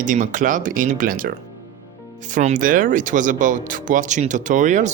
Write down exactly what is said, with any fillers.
Redeem a club in Blender. From there, it was about watching tutorials